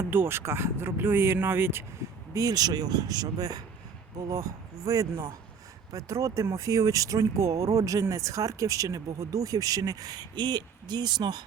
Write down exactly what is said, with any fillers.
дошка. Зроблю її навіть більшою, щоб було видно. Петро Тимофійович Тронько, уродженець Харківщини, Богодухівщини. І дійсно